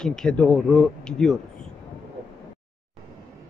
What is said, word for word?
Kink'e doğru gidiyoruz.